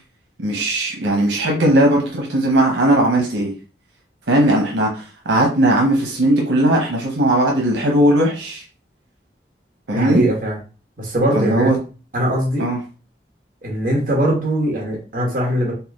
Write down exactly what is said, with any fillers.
مش يعني مش حاجة اللي هي برضه تروح تنزل معاها أنا لو عملت إيه. فاهم؟ يعني إحنا قعدنا يا عم في السنين دي كلها، إحنا شفنا مع بعض الحلو والوحش. دي فاهمني؟ حقيقة فعلا. بس برضه فاللي يعني هو أنا قصدي اه. ان انت برضو، يعني انا بصراحه من اللي